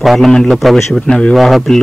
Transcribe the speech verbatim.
పార్లమెంట్లో ప్రవేశపెట్టిన వివాహ బిల్లు